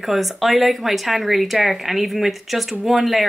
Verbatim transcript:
because I like my tan really dark, and even with just one layer